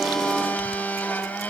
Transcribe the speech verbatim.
(no speech)